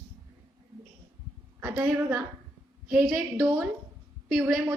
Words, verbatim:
आता हे बघा, हे जे दोन पिवळे मोती